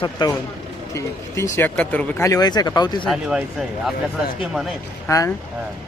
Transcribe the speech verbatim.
सत्तावन्न ठीक तीनशे एकाहत्तर रुपये खाली व्हायचं आहे का पावतीचं खाली व्हायचं आहे आपल्याकडे स्कीम नाही हा